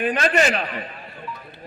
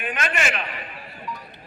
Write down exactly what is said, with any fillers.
Tena tena